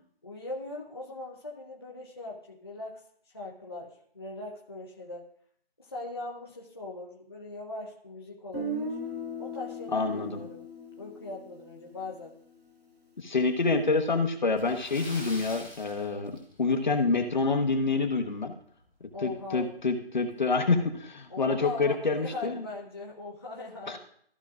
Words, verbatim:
uyuyamıyorum. O zaman mesela beni böyle şey yapacak. Relax şarkılar, relax böyle şeyler. Mesela yağmur sesi olur, böyle yavaş bir müzik olabilir. O tarz şeyler Anladım. dinliyorum. Uyku yatmadan önce bazen. Seninki de enteresanmış baya. Ben şey duydum ya. E, uyurken metronom dinleyeni duydum ben. Tık Oha. tık tık tık tık. Aynen. Bana çok Oha garip gelmişti. yani bence. Oha yani.